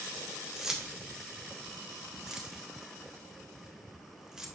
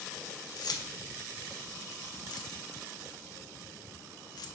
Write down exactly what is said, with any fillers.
(no speech)